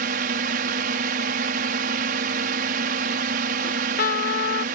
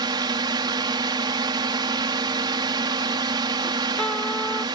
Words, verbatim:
(no speech)